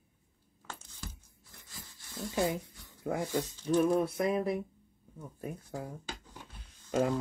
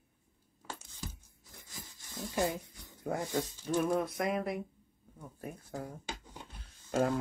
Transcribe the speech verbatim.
Okay. Do I have to do a little sanding? I don't think so. But I'm